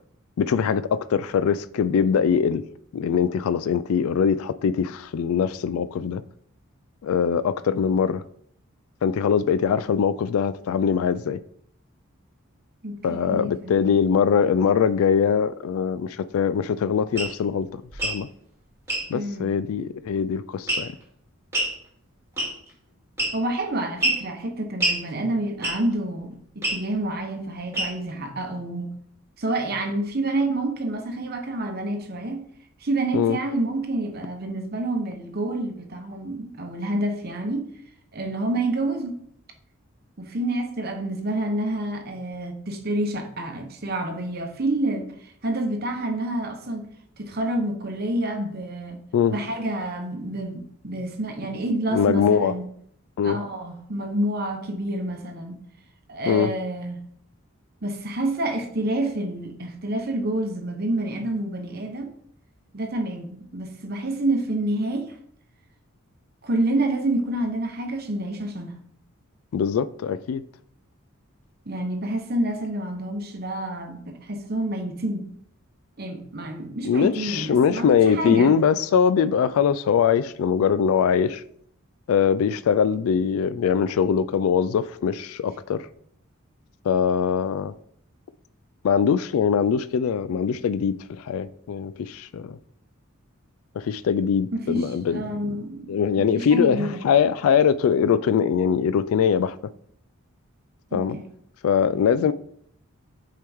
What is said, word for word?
بتشوفي حاجات اكتر، فالريسك بيبدأ يقل، لان انت خلاص انت اوريدي اتحطيتي في نفس الموقف ده آه، اكتر من مرة. فانت خلاص بقيتي عارفة الموقف ده هتتعاملي معاه ازاي. اوكي فبالتالي فهمت. المرة المرة الجاية آه، مش هت... مش هتغلطي نفس الغلطة، فاهمة؟ بس هي دي هي دي القصة يعني. هو حلو على فكرة حتة إن البني آدم يبقى عنده اتجاه معين في حياته عايز يحققه. سواء يعني في بنات ممكن مثلا، خليني بتكلم على البنات شوية. في بنات مم. يعني ممكن يبقى بالنسبة لهم الجول بتاعهم أو الهدف يعني إن هما يتجوزوا. وفي ناس تبقى بالنسبة لها إنها آه، تشتري شقة، تشتري عربية. في الهدف بتاعها إنها أصلا تتخرج من الكلية ب- مم. بحاجة ب- باسمها يعني ايه بلس مثلا. مجموعة. مم. اه مجموعة كبير مثلا. مم. آه بس حاسة اختلاف ال... اختلاف الجولز ما بين بني آدم وبني آدم ده تمام. بس بحس ان في النهاية كلنا لازم يكون عندنا حاجة عشان نعيش عشانها. بالظبط، أكيد. يعني بحس الناس اللي ما عندهمش ده بحسهم ميتين. يعني مع... مش ميتين مش بس ما مش عندهمش ميتين، حاجة. بس هو بيبقى خلاص هو عايش لمجرد إن هو عايش. آه، بيشتغل بي... بيعمل شغله كموظف مش أكتر. ف ما عندوش يعني ما عندوش كده ما عندوش تجديد في الحياة، يعني مفيش مفيش تجديد بم- مفيش بال... آم، يعني مفيش في حاجة ر- جديدة. حياة حياة روتو- روتين يعني روتينية بحتة، فاهمة؟ اوكي. فلازم